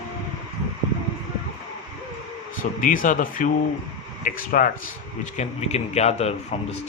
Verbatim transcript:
So these are the few extracts which can we can gather from this